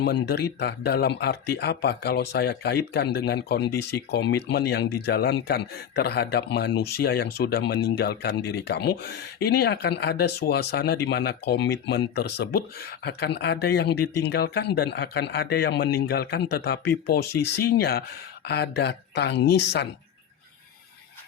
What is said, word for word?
menderita dalam arti apa kalau saya kaitkan dengan kondisi komitmen yang dijalankan terhadap manusia yang sudah meninggalkan diri kamu? Ini akan ada suasana di mana komitmen tersebut akan ada yang ditinggalkan dan akan ada yang meninggalkan, tetapi posisinya ada tangisan.